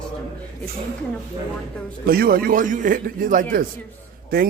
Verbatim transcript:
If you can afford those, no, you are you are you, you like this.